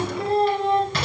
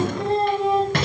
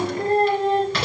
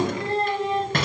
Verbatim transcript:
(no speech)